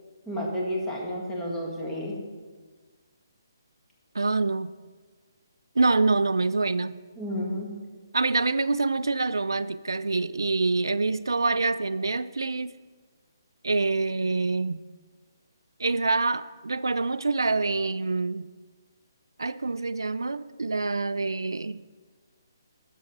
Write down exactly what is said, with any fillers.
más de diez años, en los dos mil. Ah, no. No, no, no me suena. Mm. A mí también me gustan mucho las románticas y, y he visto varias en Netflix. Eh, esa, recuerdo mucho la de, mm, ay, ¿cómo se llama? La de